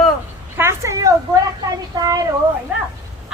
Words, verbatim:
खास चाहिँ यो गोरखपाली टायर हो होइन।